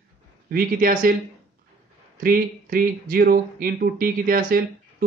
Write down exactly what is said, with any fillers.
V किती असेल three three zero into T किती असेल